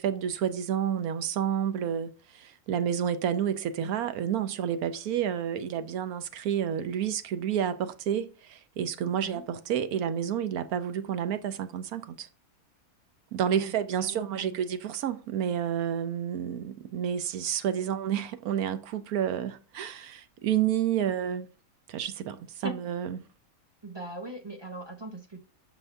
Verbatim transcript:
fait de soi-disant on est ensemble, heu, la maison est à nous et cetera, heu, non, sur les papiers, heu, il a bien inscrit, heu, lui, ce que lui a apporté et ce que moi j'ai apporté et la maison, il a pas voulu qu'on la mette à cinquante cinquante. Dans les faits, bien sûr, moi j'ai que dix pour cent mais hem, mais si soi-disant on est on est un couple, heu, uni, heu, enfin je sais pas, ça Mmh. me Bah, ouais, mais alors attends parce que